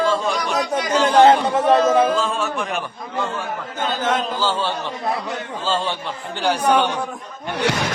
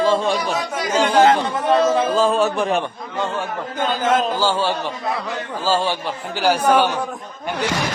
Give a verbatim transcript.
الله اكبر يابا الله اكبر الله اكبر الله اكبر الحمد لله على السلامه.